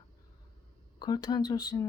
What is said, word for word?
그렇다는 조씨는